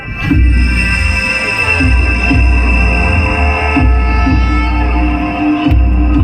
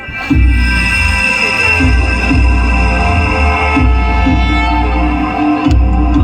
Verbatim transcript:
(no speech)